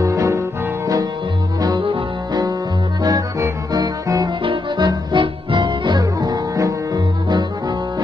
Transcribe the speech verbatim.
(no speech)